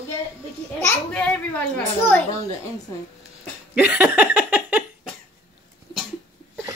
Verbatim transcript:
Go get, go get everybody right. Burn the incense.